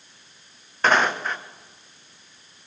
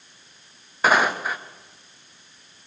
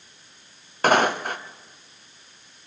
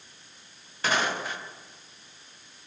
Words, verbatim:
(no speech)